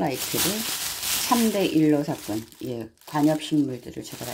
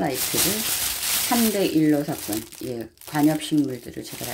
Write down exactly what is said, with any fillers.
라이트를 삼 대 일로 섞은 예, 관엽식물들을 제가